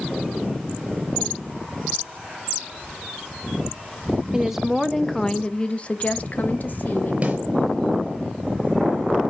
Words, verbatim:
It is more than kind of you to suggest coming to see me.